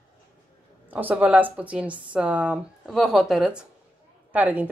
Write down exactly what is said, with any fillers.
O să vă las puțin să vă hotărâți care dintre